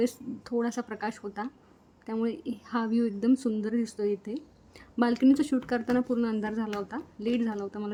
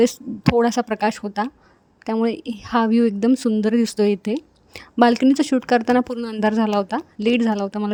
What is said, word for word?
थोडासा प्रकाश होता, त्यामुळे हा व्ह्यू एकदम सुंदर दिसतो इथे. बाल्कनीचं शूट करताना पूर्ण अंधार झाला होता, लेट झाला होता मला